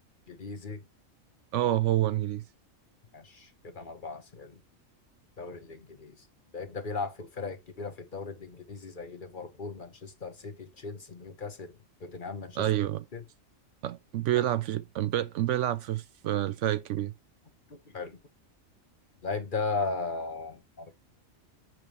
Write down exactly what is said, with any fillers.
انجليزي. اه هو انجليزي. ماشي كده انا اربع اسئله. الدوري الانجليزي، اللعيب ده بيلعب في الفرق الكبيره في الدوري الانجليزي زي ليفربول، مانشستر سيتي، تشيلسي، نيوكاسل، توتنهام، مانشستر ايوه. يونايتد. أه، بيلعب في بي- بيلعب في في الفرق الكبير. حلو. اللعيب ده